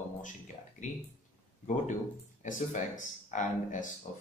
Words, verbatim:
motion category, go to S of X and S of